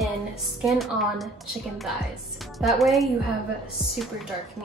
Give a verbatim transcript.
and skin on chicken thighs. That way you have super dark meat.